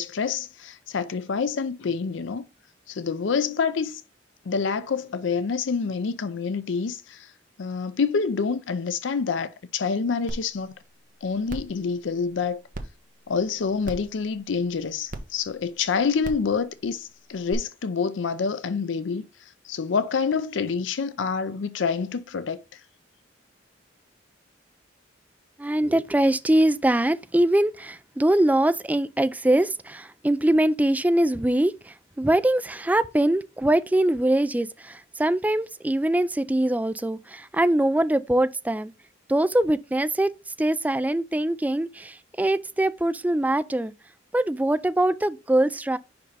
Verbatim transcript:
stress, sacrifice, and pain, you know. So the worst part is the lack of awareness in many communities. Uh, people don't understand that child marriage is not only illegal but also medically dangerous. So a child giving birth is a risk to both mother and baby. So what kind of tradition are we trying to protect? And the tragedy is that even though laws e- exist, implementation is weak. Weddings happen quietly in villages, sometimes even in cities also, and no one reports them. Those who witness it stay silent thinking it's their personal matter. But what about the girls' rights?